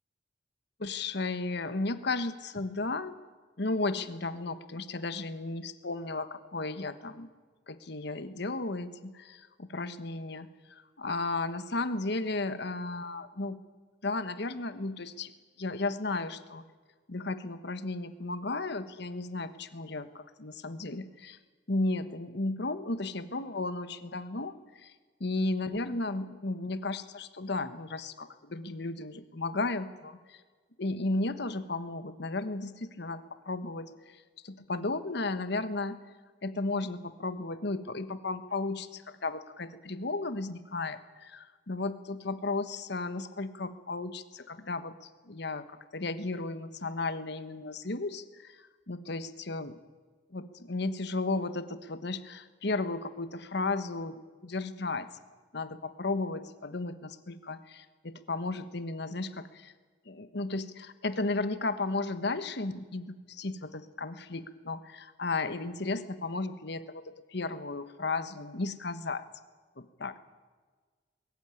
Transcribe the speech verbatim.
Слушай, мне кажется, да. Ну, очень давно, потому что я даже не вспомнила, какое я там, какие я и делала эти упражнения. А, на самом деле, а, ну да, наверно, ну, то есть я я знаю, что дыхательные упражнения помогают. Я не знаю, почему я как-то на самом деле не это, не проб ну, точнее, пробовала, но очень давно. И, наверно, ну, мне кажется, что да, ну, раз как-то другим людям же помогают, то и и мне тоже помогут. Наверно, действительно надо попробовать что-то подобное. Наверно, это можно попробовать, ну, и по и по пом получится, когда вот какая-то тревога возникает. Но вот тут вопрос, а, насколько получится, когда вот я как-то реагирую эмоционально, именно злюсь. Ну, то есть, э, вот мне тяжело вот этот вот, знаешь, первую какую-то фразу удержать. Надо попробовать, подумать, насколько это поможет именно, знаешь, как М, ну, то есть это наверняка поможет дальше не допустить вот этот конфликт, но, а, и интересно, поможет ли это вот эту первую фразу не сказать. Вот так.